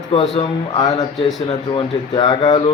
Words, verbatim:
కోసం ఆయన చేసినటువంటి త్యాగాలు